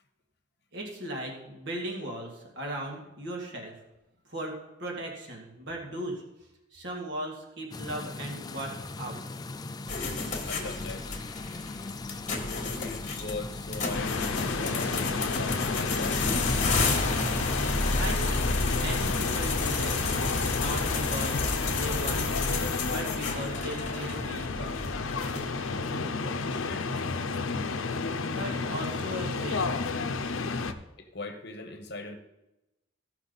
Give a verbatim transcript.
It's like building walls around yourself for protection. But dude, some walls keep love and worth out. I love that. It was so I know many people use it not because they want to, but because they want to be heard. But also a quiet Wow. reason. A quiet prison inside a